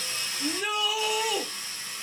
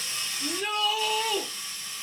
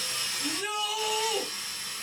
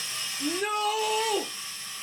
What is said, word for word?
No!